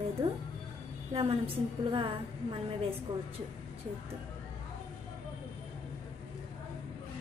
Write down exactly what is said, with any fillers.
లేదు ఇలా మనం సింపుల్గా మనమే వేసుకోవచ్చు చేత్తో.